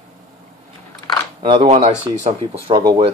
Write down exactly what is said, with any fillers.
Another one I see some people struggle with